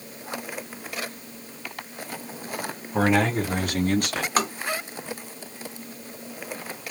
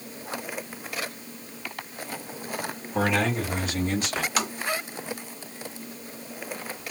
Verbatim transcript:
or an agonizing insult.